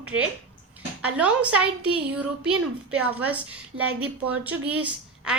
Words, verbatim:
trade alongside the European powers like the Portuguese